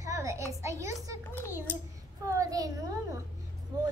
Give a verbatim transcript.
color is I use the green for the normal.